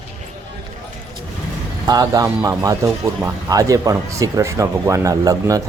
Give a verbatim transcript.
આ ગામમાં માધવપુરમાં આજે પણ શ્રી કૃષ્ણ ભગવાનના લગ્ન